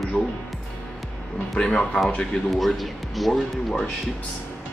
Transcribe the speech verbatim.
jogo. Um Premium Account aqui do World, World Warships.